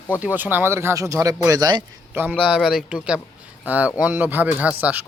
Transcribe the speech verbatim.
প্রতি বছর আমাদের ঘাসও ঝরে পড়ে যায়, তো আমরা এবার একটু ক্যাপ অন্যভাবে ঘাস চাষ